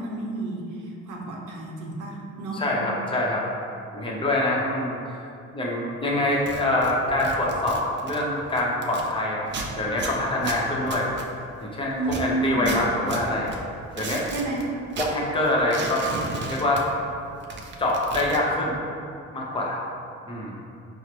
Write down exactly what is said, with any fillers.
มันไม่มีความปลอดภัยจริงเปล่า? เนาะ ใช่ครับ ใช่ครับ ผมเห็นด้วยนะ อืม อย่าง ยังไง เอ่อ การตรวจสอบเรื่องการปลอดภัยอะ เดี๋ยวนี้ก็พัฒนาขึ้นด้วย อย่างเช่น พวก แอนตี้ไวรัส หรือว่าอะไร เดี๋ยวนี้ ใช่ไหม? พวก Hacker อะไรก็เรียกว่า เจาะได้ยากขึ้นมากกว่า อืม